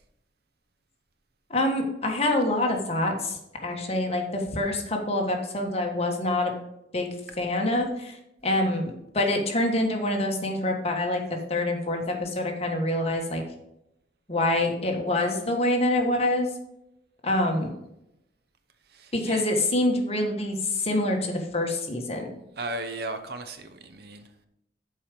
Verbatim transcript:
Um, I had a lot of thoughts actually. Like the first couple of episodes, I was not a big fan of, um, but it turned into one of those things where by like the third and fourth episode, I kind of realized like why it was the way that it was, um, because it seemed really similar to the first season. Oh yeah, I kind of see what you mean.